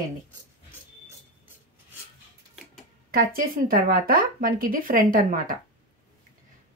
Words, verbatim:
Cut చేసిన తర్వాత మనకి ఇది ఫ్రంట్ అన్నమాట.